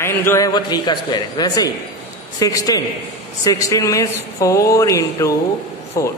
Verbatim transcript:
Nine जो है वो थ्री का स्क्वायर है। वैसे ही sixteen sixteen means four into four,